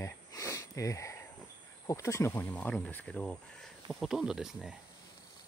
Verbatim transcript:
えー、北斗市の方にもあるんですけど、ほとんどですね、